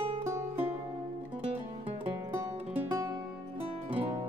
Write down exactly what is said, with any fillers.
(no speech)